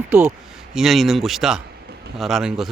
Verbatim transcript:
또 인연이 있는 곳이다 라는 것을